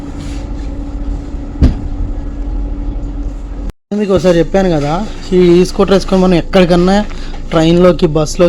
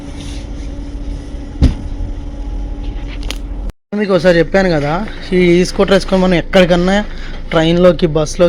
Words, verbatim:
మీకు ఒకసారి చెప్పాను కదా, ఈ స్కూటర్ వేసుకొని మనం ఎక్కడికన్నా ట్రైన్లోకి బస్సులో